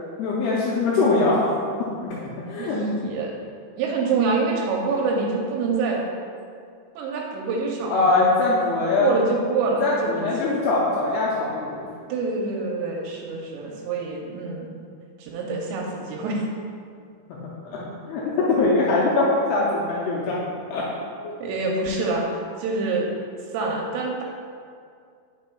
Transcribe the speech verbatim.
没有面试那么重要。也也很重要，因为炒过了你就不能再不能再补回去炒了，啊，再补过了就了，过了，再补了就是找找架吵那种。对对对对对，是的，是的，所以嗯，只能等下次机会。等于还是要下次翻旧账。也不是了，就是算了，但